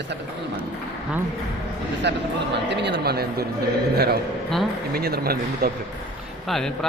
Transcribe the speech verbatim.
Sampai teman-teman. Hah? Sampai teman-teman. Ini nggak normal yang turun dari bendera. Hah? Ini nggak normal yang betul. Ah,